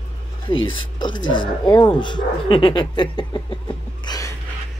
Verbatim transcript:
Please, look at these arms.